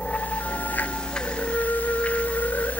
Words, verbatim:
(no speech)